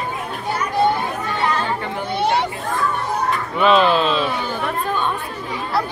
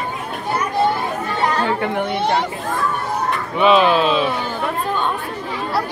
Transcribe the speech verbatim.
Like a million jackets. Whoa. Oh, that's so awesome.